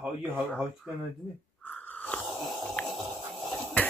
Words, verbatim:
How you how how you gonna do it?